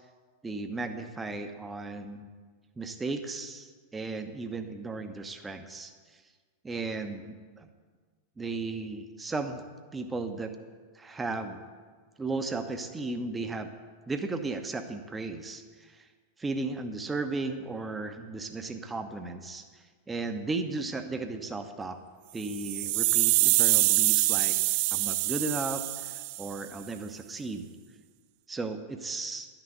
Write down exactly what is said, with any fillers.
They magnify on mistakes and even ignoring their strengths. And they some people that have low self-esteem, they have difficulty accepting praise, feeling undeserving, or dismissing compliments. And they do set negative self-talk. They repeat internal beliefs like I'm not good enough or I'll never succeed. So it's